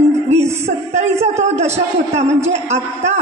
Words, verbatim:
वीस सत्तरीचा तो दशक होता, म्हणजे आत्ता